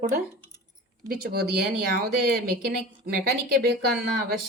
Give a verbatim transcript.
ಕೂಡ ಬಿಚ್ಚಬಹುದು. ಏನು ಯಾವುದೇ ಮೆಕ್ಯಾನಿಕ್ ಮೆಕ್ಯಾನಿಕ್ಕೆ ಬೇಕನ್ನೋ ಅವಶ್ಯ